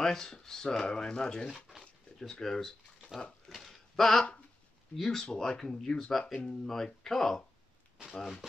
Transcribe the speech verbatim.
Right, so I imagine it just goes that. That, useful, I can use that in my car. Um,